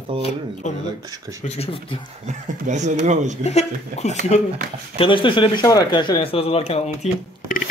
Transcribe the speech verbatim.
alabilir miyiz? Böyle küçük kaşık. Küçük kaşık. Ben sana demem başka. Kusuyorum. Ya da işte şöyle bir şey var arkadaşlar. En sıra hazırlarken anlatayım.